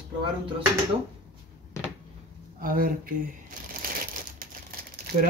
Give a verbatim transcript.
probar un trocito. A ver qué... Pero